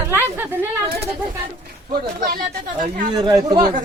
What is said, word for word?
live करते नाही लावते